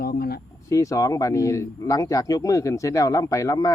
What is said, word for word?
สองนั่นแหละสี่สองบาทนี้หลังจากยกมือขึ้นเสร็จแล้วล้ำไปล้ำมา